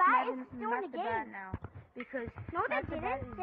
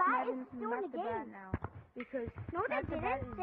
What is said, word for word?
That is doing a game. Now because no, they didn't.